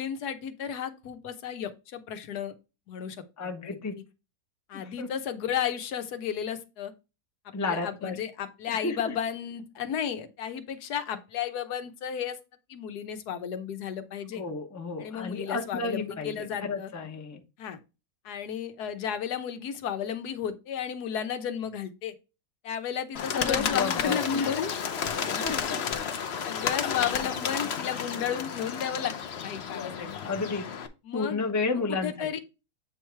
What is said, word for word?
मुलींसाठी तर हा खूप असा यक्ष प्रश्न म्हणू शकतो आपण, अगदीच. की आधीचं सगळं आयुष्य असं गेलेलं असतं. आपल्या लाडात वाढ. म्हणजे आपल्या आई-बाबां नाही त्याही पेक्षा आपल्या आई-बाबांचं हे असतं, की मुलीने स्वावलंबी झालं पाहिजे हो, हो. आणि मग आणि मुलीला असलंही स्वावलंबी केलं पाहिजे. जातं. खरंच आहे हे. हां. आणि अ, ज्यावेळेला मुलगी स्वावलंबी होते आणि मुलांना जन्म घालते, त्यावेळेला तिचं सगळं सगळंच जबाबदारी. स्वावलंबन हां. सगळं स्वावलंबन तिला गुंडाळून ठेवून द्यावं लागतं काही काळासाठी. अगदी. मग पूर्ण वेळ तो कुठेतरी मुलांसाठी.